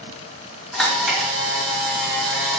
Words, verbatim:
(no speech)